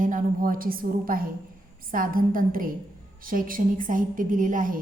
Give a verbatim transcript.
अनुभवाचे स्वरूप आहे, साधन तंत्रे, शैक्षणिक साहित्य दिलेलं आहे,